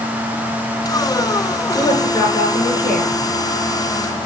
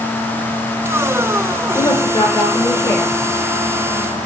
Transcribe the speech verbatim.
Ini masih kelihatan semut ya.